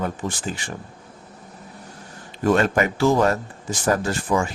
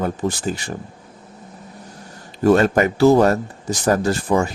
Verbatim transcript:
pull station. U L five two one, the standards for